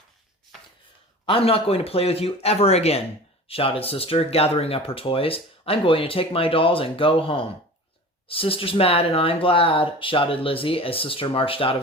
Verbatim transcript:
"I'm not going to play with you ever again," shouted Sister, gathering up her toys. "I'm going to take my dolls and go home." "Sister's mad and I'm glad," shouted Lizzie as Sister marched out of